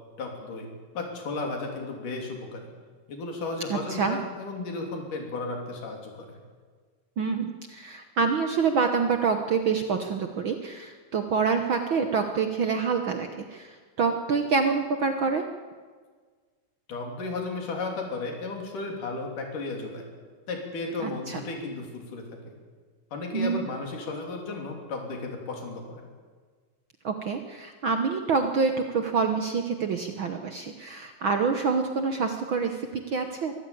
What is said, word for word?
টক দই বা ছোলা ভাজা কিন্তু বেশ উপকারী। এগুলো সহজে হজম আচ্ছা। হয় এবং দীর্ঘক্ষণ পেট ভরা রাখতে সাহায্য করে। হুম। আমি আসলে বাদাম বা টক দই বেশ পছন্দ করি। তো পড়ার ফাঁকে টক দই খেলে হালকা লাগে। টক দই কেমন উপকার করে? টক দই হজমে সহায়তা করে এবং শরীর ভালো ব্যাকটেরিয়া যোগায়। তাই পেট ও মুখ আচ্ছা। দুটোই কিন্তু ফুরফুরে থাকে। অনেকেই হুম। আবার মানসিক সচেতনার জন্য টক দই খেতে পছন্দ করে। ওকে। আমি টক দইয়ে টুকরো ফল মিশিয়ে খেতে বেশি ভালোবাসি। আরো সহজ কোনো স্বাস্থ্যকর রেসিপি কি আছে?